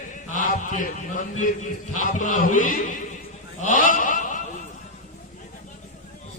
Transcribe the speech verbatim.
आपके मंदिर की स्थापना हुई और